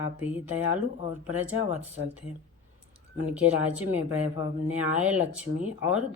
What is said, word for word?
पापी, दयालु और प्रजावत्सल थे। उनके राज्य में वैभव, न्याय, लक्ष्मी और